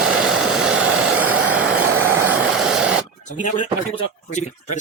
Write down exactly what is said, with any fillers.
So we never